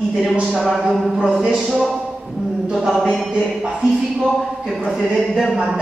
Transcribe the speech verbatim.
y tenemos que hablar de un proceso totalmente pacífico que procede del mandato